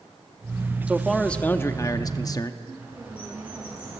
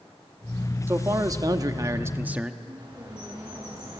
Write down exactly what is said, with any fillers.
So far as foundry iron is concerned,